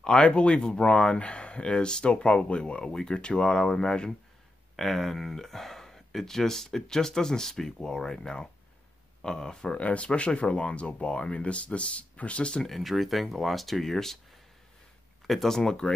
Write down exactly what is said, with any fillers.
I believe LeBron is still probably, what, a week or two out, I would imagine. And it just it just doesn't speak well right now. Uh, for especially for Lonzo Ball. I mean, this this persistent injury thing the last two years, it doesn't look great.